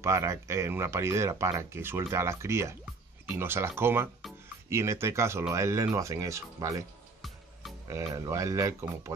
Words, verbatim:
para, eh, en una paridera para que suelte a las crías y no se las coman. Y en este caso los airless no hacen eso, ¿vale? Eh, los airless, como podemos